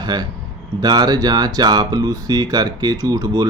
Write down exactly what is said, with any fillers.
ਹੈ। ਡਰ ਜਾਂ ਚਾਪਲੂਸੀ ਕਰਕੇ ਝੂਠ ਬੋਲ